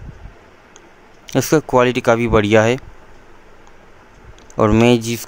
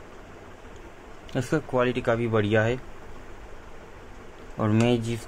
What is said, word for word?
इसका क्वालिटी काफ़ी बढ़िया है और मैं जिस